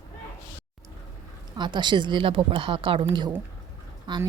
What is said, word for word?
आता शिजलेला भोपळा हा काढून घेऊ आणि